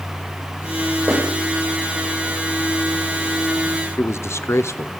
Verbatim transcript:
It was disgraceful.